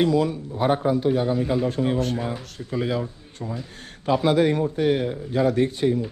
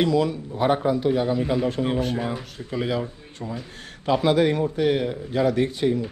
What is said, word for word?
এই মন ভারাক্রান্ত যে আগামীকাল দশমী এবং চলে যাওয়ার সময়, তো আপনাদের এই মুহূর্তে যারা দেখছে এই মুহূর্তে